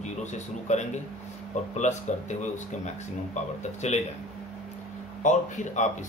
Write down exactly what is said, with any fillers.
zero से शुरू करेंगे और प्लस करते हुए उसके मैक्सिमम पावर तक चले जाएंगे और फिर आप